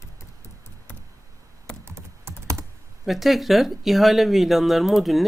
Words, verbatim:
Ve tekrar ihale ve ilanlar modülüne